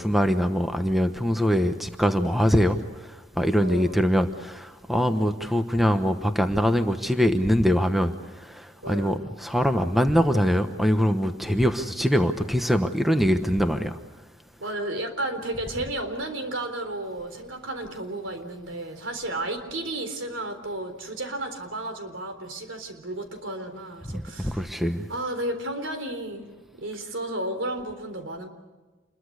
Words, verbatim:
주말이나 뭐 아니면 평소에 집 가서 뭐 하세요? 막 이런 얘기 들으면 아 뭐 저 그냥 뭐 밖에 안 나가는 거 집에 있는데요 하면 아니 뭐 사람 안 만나고 다녀요? 아니 그럼 뭐 재미없어서 집에 뭐 어떻게 있어요? 막 이런 얘기를 듣는단 말이야. 맞아, 약간 되게 재미없는 인간으로 생각하는 경우가 있는데 사실 아이끼리 있으면 또 주제 하나 잡아가지고 막 몇 시간씩 물고 뜯고 하잖아. 그래서 그렇지. 아 되게 편견이 있어서 억울한 부분도 많아.